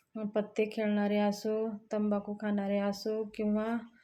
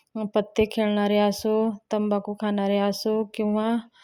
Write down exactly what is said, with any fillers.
पत्ते खेळणारे असो, तंबाखू खाणारे असो किंवा